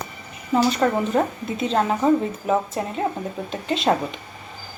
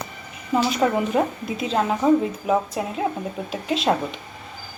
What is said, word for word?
নমস্কার বন্ধুরা, দিদির রান্নাঘর উইথ ব্লগ চ্যানেলে আপনাদের প্রত্যেককে স্বাগত।